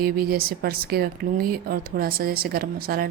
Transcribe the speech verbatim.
ये भी जैसे परस के रख लूँगी और थोड़ा सा जैसे गरम मसाला